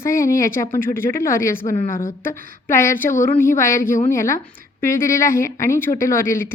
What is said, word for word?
साहाय्याने याचे आपण छोटे छोटे लॉरियल्स बनवणार आहोत. तर प्लायरच्या वरून ही वायर घेऊन याला पीळ दिलेला आहे आणि छोटे लॉरियल इथे